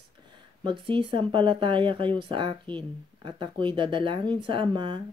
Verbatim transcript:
Magsisampalataya kayo sa akin, at ako'y dadalangin sa Ama